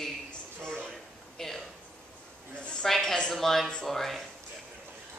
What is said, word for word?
Totally. You know, Frank has the mind for it.